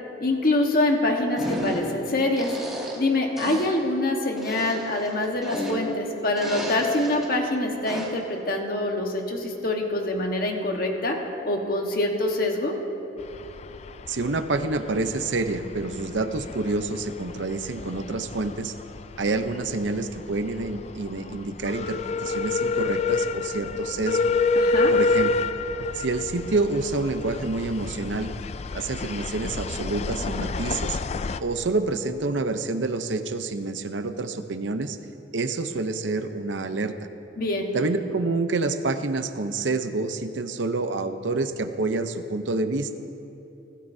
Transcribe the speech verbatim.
incluso en páginas que parecen serias. Dime, ¿hay alguna señal, además de las fuentes, para notar si una página está interpretando los hechos históricos de manera incorrecta o con cierto sesgo? Si una página parece seria, pero sus datos curiosos se contradicen con otras fuentes, hay algunas señales que pueden ide- ide- indicar interpretaciones incorrectas o cierto sesgo. Ajá, Por ejemplo, si el sitio usa un lenguaje muy emocional, hace afirmaciones absolutas sin matices, o solo presenta una versión de los hechos sin mencionar otras opiniones, eso suele ser una alerta. bien. También es común que las páginas con sesgo citen solo a autores que apoyan su punto de vista